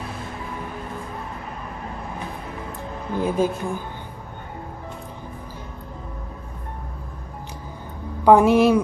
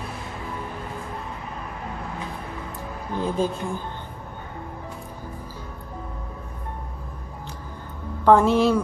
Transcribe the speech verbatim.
ये देखें, पानी